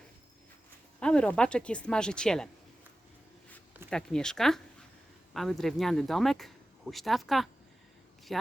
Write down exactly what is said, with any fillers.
Mały robaczek jest marzycielem. I tak mieszka. Mamy drewniany domek, huśtawka.